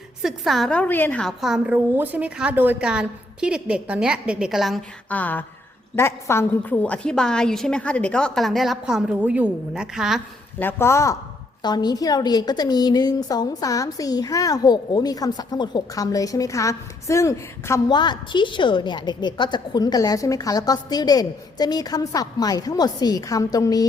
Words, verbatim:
ศึกษาเล่าเรียนหาความรู้ใช่ไหมคะโดยการที่เด็กๆตอนนี้เด็กๆกำลังได้ฟังคุณครูอธิบายอยู่ใช่ไหมคะเด็กๆก็กำลังได้รับความรู้อยู่นะคะแล้วก็ตอนนี้ที่เราเรียนก็จะมีหนึ่ง สอง สาม สี่ ห้า หกโอ้มีคำศัพท์ทั้งหมดหกคำเลยใช่ไหมคะซึ่งคำว่า teacher เนี่ยเด็กๆก็จะคุ้นกันแล้วใช่ไหมคะแล้วก็ student จะมีคำศัพท์ใหม่ทั้งหมดสี่คำตรงนี้